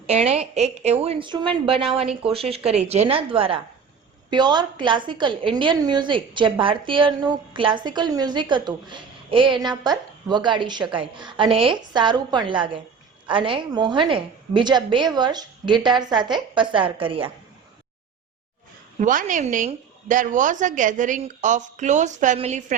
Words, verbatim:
એણે એક એવું ઇન્સ્ટ્રુમેન્ટ બનાવવાની કોશિશ કરી જેના દ્વારા પ્યોર ક્લાસિકલ ઇન્ડિયન મ્યુઝિક, જે ભારતીયનું ક્લાસિકલ મ્યુઝિક હતું, એ એના પર વગાડી શકાય અને એ સારું પણ લાગે. અને મોહને બીજા બે વર્ષ ગિટાર સાથે પસાર કર્યા. One evening there was a gathering of close family friends.